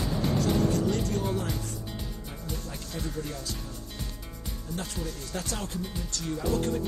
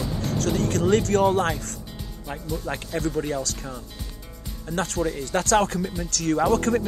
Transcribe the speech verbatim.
so that you can live your life like, like everybody else can. And that's what it is. That's our commitment to you. Our commitment